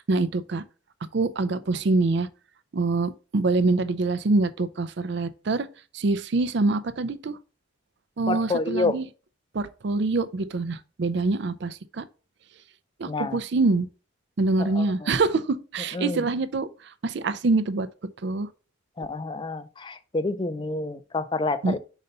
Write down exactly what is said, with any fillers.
Nah itu Kak, aku agak pusing nih ya. Eh, boleh minta dijelasin nggak tuh cover letter, C V, sama apa tadi tuh? Oh, satu lagi Portfolio. portfolio gitu. Nah, bedanya apa sih Kak? Ya aku Nah, pusing mendengarnya. heeh, mm-mm. Istilahnya tuh masih asing gitu buatku tuh. Heeh, heeh. Jadi gini, cover letter Hmm,